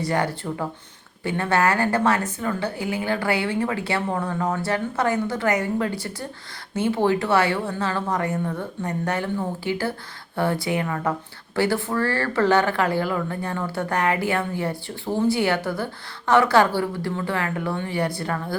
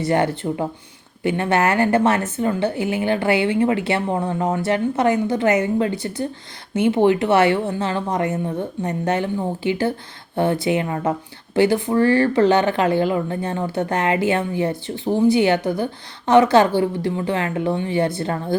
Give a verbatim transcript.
വിചാരിച്ചു കേട്ടോ. പിന്നെ വാൻ എൻ്റെ മനസ്സിലുണ്ട്, ഇല്ലെങ്കിൽ ഡ്രൈവിങ് പഠിക്കാൻ പോകണമെന്നുണ്ട്. ഓൺചേട്ടൻ പറയുന്നത് ഡ്രൈവിങ് പഠിച്ചിട്ട് നീ പോയിട്ട് വായോ എന്നാണ് പറയുന്നത്. എന്തായാലും നോക്കിയിട്ട് ചെയ്യണം കേട്ടോ. അപ്പോൾ ഇത് ഫുൾ പിള്ളേരുടെ കളികളുണ്ട്. ഞാൻ ഓർത്തത് ആഡ് ചെയ്യാമെന്ന് വിചാരിച്ചു. സൂം ചെയ്യാത്തത് അവർക്കാർക്കും ഒരു ബുദ്ധിമുട്ട് വേണ്ടല്ലോ എന്ന് വിചാരിച്ചിട്ടാണ്.